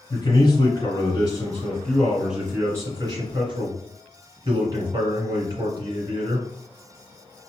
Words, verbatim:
You can easily cover the distance in a few hours if you have sufficient petrol. He looked inquiringly toward the aviator.